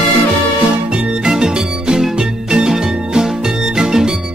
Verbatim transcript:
(no speech)